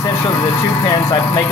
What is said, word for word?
Essentially, the two pins I make